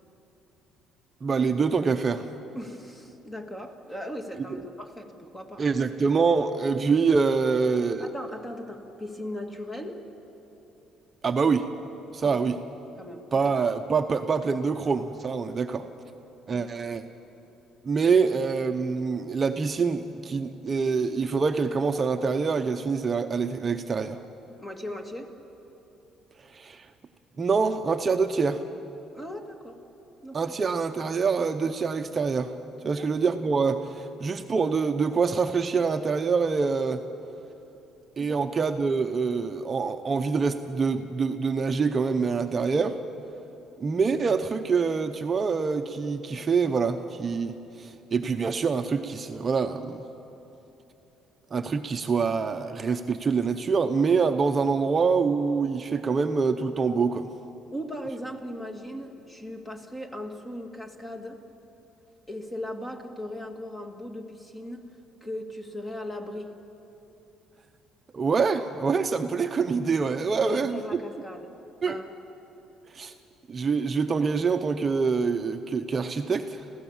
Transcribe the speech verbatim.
Bah, les deux tant qu'à faire. D'accord. Ah oui, c'est la maison parfaite, pourquoi pas? Exactement. Et puis, euh, Attends, attends, attends. Piscine naturelle, ah bah oui, ça oui. quand même. Pas, pas, pas, pas pleine de chrome, ça on est d'accord. Euh, mais euh, la piscine, qui, euh, il faudrait qu'elle commence à l'intérieur et qu'elle se finisse à à l'ex- à l'extérieur. Moitié-moitié. Non, un tiers, deux tiers. Ah, d'accord. Un Ok. tiers à l'intérieur, euh, deux tiers à l'extérieur. Tu vois ce que je veux dire? Pour, euh, juste pour de, de quoi se rafraîchir à l'intérieur et, euh, et en cas de euh, en- envie de, rest- de, de, de nager quand même, mais à l'intérieur. Mais un truc, euh, tu vois, euh, qui, qui fait, voilà, qui... Et puis bien sûr, un truc qui, se- voilà, un truc qui soit respectueux de la nature, mais euh, dans un endroit où il fait quand même euh, tout le temps beau, quoi. Ou par exemple, imagine, tu passerais en dessous une cascade et c'est là-bas que tu aurais encore un bout de piscine que tu serais à l'abri. Ouais, ouais, ça me plaît comme idée, ouais, ouais, Derrière la ouais. cascade. Hein. Je vais, je vais t'engager en tant que, que- qu'architecte.